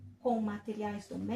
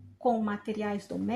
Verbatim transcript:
com materiais domésticos,